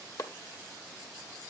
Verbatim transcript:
(no speech)